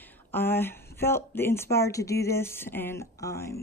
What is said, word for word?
I felt inspired to do this, and I'm